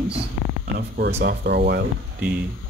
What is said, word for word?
And of course, after a while, the